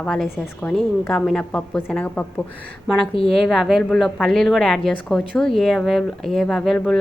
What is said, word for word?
ఆవాలు వేసేసుకొని ఇంకా మినపప్పు శనగపప్పు మనకు ఏవి అవైలబుల్లో పల్లీలు కూడా యాడ్ చేసుకోవచ్చు ఏ అవైలబుల్ ఏవి అవైలబుల్